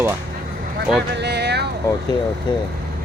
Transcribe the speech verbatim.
ว่ะโอเคโอเคโอเค